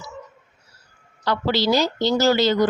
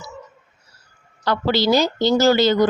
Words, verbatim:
அப்படின்னு எங்களுடைய குரு